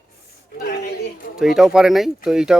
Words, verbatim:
তো এটাও পারে নাই, তো এইটাও